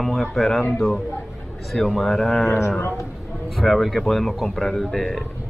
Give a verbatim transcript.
Estamos esperando Xiomara fue a ver qué podemos comprar de